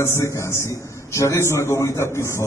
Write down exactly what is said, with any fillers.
queste casi ci ha reso una comunità più forte.